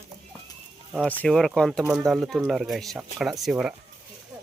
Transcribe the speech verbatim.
ఆ శివర కొంతమంది అల్లుతున్నారు గైస్, అక్కడ శివర